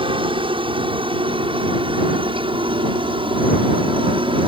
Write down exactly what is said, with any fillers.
(no speech)